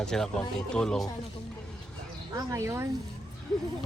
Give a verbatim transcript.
Sila konting tulong. Ah, ngayon?